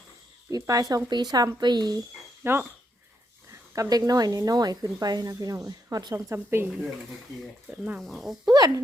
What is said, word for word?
ปีปลายสองปีสามปีเนาะกับเด็กน้อยเนี่ยน้อยขึ้นไปนะพี่น้องฮอดสองสามปีเกิดมาว่าโอ้เปื้อน